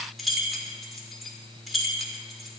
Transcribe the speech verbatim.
(no speech)